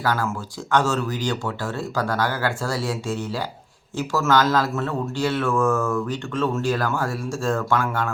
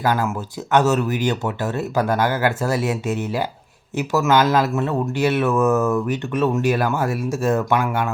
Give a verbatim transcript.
காணாமல் போச்சு. அது ஒரு வீடியோ போட்டவர். இப்போ அந்த நகை கிடச்சதா இல்லையான்னு தெரியல. இப்போ ஒரு நாலு நாளுக்கு முன்னே உண்டியல் வீட்டுக்குள்ளே உண்டியலாமல் அதுலேருந்து பணம் காணாமல்